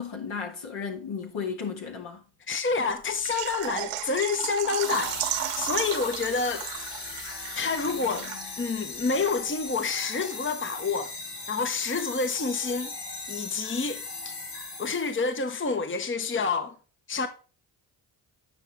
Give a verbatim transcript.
很大责任，你会这么觉得吗？是呀，它相当难，责任相当大，所以我觉得他如果嗯没有经过十足的把握，然后十足的信心，以及我甚至觉得就是父母也是需要上